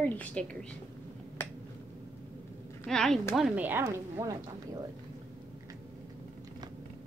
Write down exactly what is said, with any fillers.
thirty stickers. I don't even want to make. I don't even want to unpeel it.